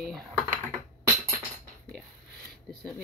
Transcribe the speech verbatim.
Yeah, this is